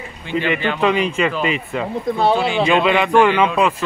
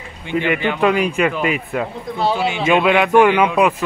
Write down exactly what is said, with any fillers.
Quindi, Quindi è tutta un'incertezza. Gli operatori non possono